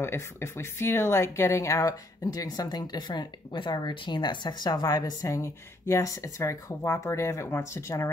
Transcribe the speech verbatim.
If, if we feel like getting out and doing something different with our routine, that sextile vibe is saying, yes, it's very cooperative. It wants to generate